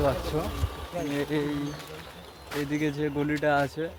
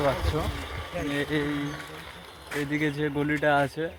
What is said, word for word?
পাচ্ছ এই এইদিকে যে গলিটা আছে